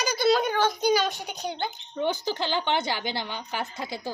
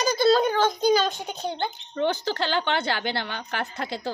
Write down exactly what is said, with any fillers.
তোমাকে রোজ দিন আমার সাথে খেলবে? রোজ তো খেলা করা যাবে না মা, কাজ থাকে তো।